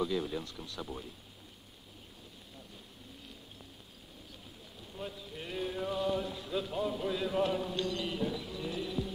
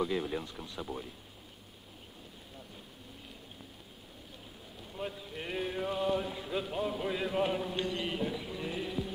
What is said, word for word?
в Ленском соборе.